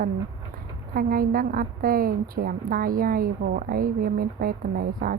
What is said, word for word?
ថ្ងៃហ្នឹងអត់ទេច្រាមដៃហើយព្រោះអីវាមានបេតនីស